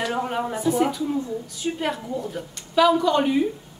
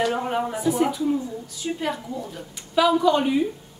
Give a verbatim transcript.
Alors là on a ça, quoi? Ça c'est tout nouveau. Super gourde. Pas encore lu.